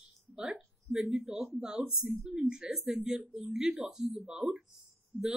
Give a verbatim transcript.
But when we talk about simple interest, then we are only talking about the